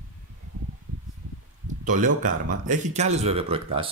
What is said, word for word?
Το λέω κάρμα έχει και άλλες βέβαια προεκτάσεις.